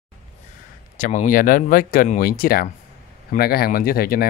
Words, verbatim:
Chào mừng quý vị đến với kênh Nguyễn Chí Đạm. Hôm nay có hàng mình giới thiệu cho anh